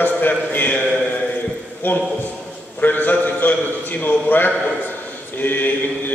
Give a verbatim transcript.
Конкурс по реалізації цього інвестиційного проєкту.